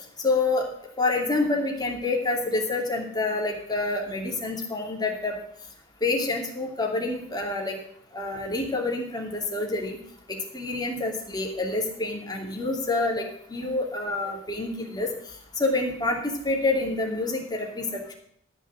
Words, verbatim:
So, for example, we can take as research and the, like uh, medicines found that uh, patients who covering uh, like uh, recovering from the surgery experience as la- less pain and use uh, like few uh, painkillers. So, when participated in the music therapy section